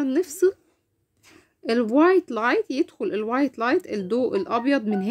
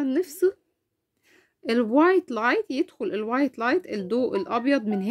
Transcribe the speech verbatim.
نفصل الوايت لايت، يدخل الوايت لايت الضوء الابيض من